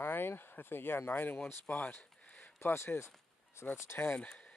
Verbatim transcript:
Nine, I think, yeah, nine in one spot, plus his, so that's ten.